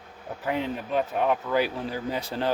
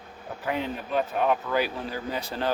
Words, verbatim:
a pain in the butt to operate when they're messing up.